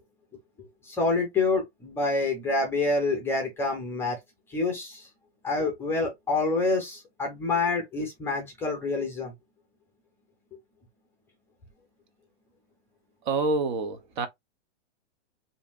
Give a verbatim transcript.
Solitude by Gabriel Garcia Marquez. I will always admire his magical realism. Oh, that